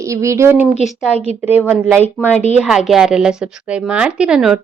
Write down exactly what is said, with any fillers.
ಈ ವಿಡಿಯೋ ನಿಮ್ಗೆ ಇಷ್ಟ ಆಗಿದ್ರೆ ಒಂದು ಲೈಕ್ ಮಾಡಿ, ಹಾಗೆ ಯಾರೆಲ್ಲ ಸಬ್ಸ್ಕ್ರೈಬ್ ಮಾಡ್ತೀರಾ ನೋಡ್